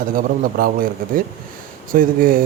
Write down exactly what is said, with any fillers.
அதுக்கப்புறம் இந்த ப்ராப்ளம் இருக்குது. ஸோ இதுக்கு